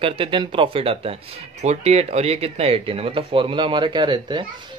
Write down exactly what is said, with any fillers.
करते थे प्रॉफिट आता है फोर्टी एट और ये कितना एटीन है। मतलब फॉर्मूला हमारा क्या रहता है,